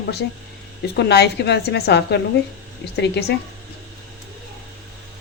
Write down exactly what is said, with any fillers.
ऊपर से इसको नाइफ़ की मदद से मैं साफ़ कर लूँगी इस तरीके से।